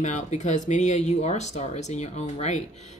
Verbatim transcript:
out, because many of you are stars in your own right.